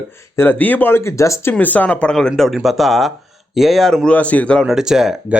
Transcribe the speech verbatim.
இதில் தீபாவளிக்கு just miss ஆன படங்கள் ரெண்டு அப்படின்னு பார்த்தா ஏஆர் முருகாசி இயக்கத்தில் நடித்த